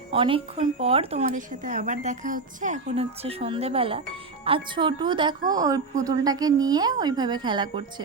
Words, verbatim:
অনেকক্ষণ পর তোমাদের সাথে আবার দেখা হচ্ছে। এখন হচ্ছে সন্ধেবেলা, আর ছোটু দেখো ওর পুতুলটাকে নিয়ে ওইভাবে খেলা করছে।